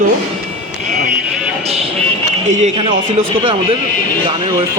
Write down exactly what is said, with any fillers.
তো এই যে এখানে অসিলোস্কোপে আমাদের গানের ওয়েভ